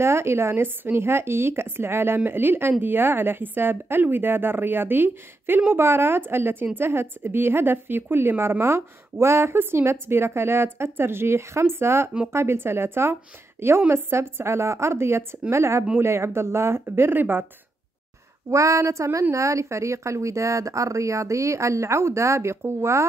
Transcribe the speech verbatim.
إلى نصف نهائي كأس العالم للأندية على حساب الوداد الرياضي في المباراة التي انتهت بهدف في كل مرمى وحسمت بركلات الترجيح خمسة مقابل ثلاثة يوم السبت على أرضية ملعب مولاي عبد الله بالرباط. ونتمنى لفريق الوداد الرياضي العودة بقوة